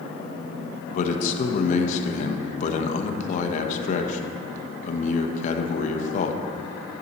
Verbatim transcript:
But it still remains to him but an unapplied abstraction, a mere category of thought.